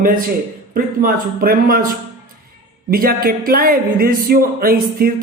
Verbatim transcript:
ગમે છે, પ્રીતમાં છું, પ્રેમમાં છું. બીજા કેટલાય વિદેશીઓ અહીં સ્થિર